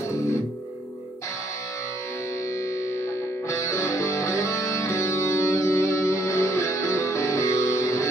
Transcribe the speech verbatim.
(no speech)